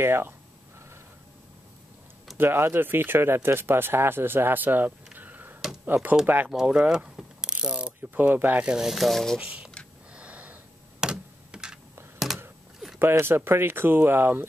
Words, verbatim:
scale. The other feature that this bus has is it has a a pullback motor, so you pull it back and it goes. But it's a pretty cool um,